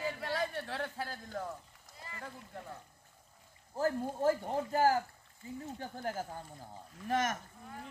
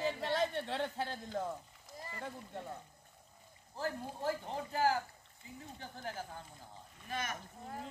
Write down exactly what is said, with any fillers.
এর বেলায় যে ধরে ছেড়ে দিল সেটা গুড গেল ওই ওই ধর যা চিংড়ি উঠে চলে গেছে আমার মনে হয় না